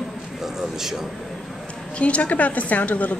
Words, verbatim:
on the show. Can you talk about the sound a little bit?